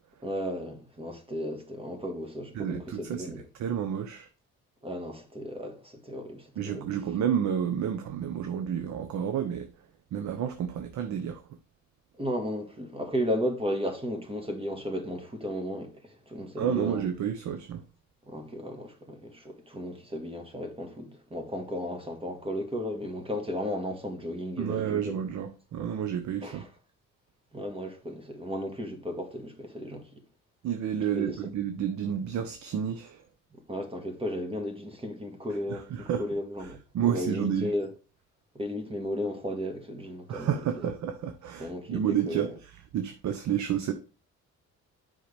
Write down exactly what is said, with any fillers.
Ouais, ouais. Non, c'était c'était vraiment pas beau ça. J'aime pas Et beaucoup tout cette ça, lune. c'était tellement moche. Ah non, c'était ah non, c'était horrible, Mais c'était je, horrible. je compte même, euh, même, enfin, même aujourd'hui, encore heureux, mais même avant, je comprenais pas le délire, quoi. Non, moi non plus. Après, il y a eu la mode pour les garçons où tout le monde s'habillait en survêtement de foot à un moment, et tout le monde Ah s'habillait non, moi en. j'ai pas eu ça aussi, hein. Ok, ouais, moi je connais je voyais tout le monde qui s'habillait en survêtement de foot. Bon, après, encore, hein, c'est un peu encore l'école, là, mais mon cas, c'est vraiment un ensemble jogging Ouais, et ouais, je jogging. vois le genre. Non, non, moi j'ai pas eu ça. Ouais, moi je connaissais. Moi non plus, j'ai pas porté, mais je connaissais des gens qui, Il y avait qui le- faisaient ça. l'époque des, des jeans bien skinny. Ouais, t'inquiète pas, j'avais bien des jeans slim qui me collaient, qui me collaient aux jambes. Moi J'avais aussi j'en ai limité, eu. euh, j'avais limite mes mollets en trois D avec ce jean, tellement il était, tellement qu'il Le était collé. Monica. Et tu te passes les chaussettes